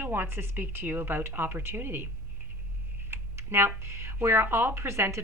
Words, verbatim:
wants to speak to you about opportunity. Now, we are all presented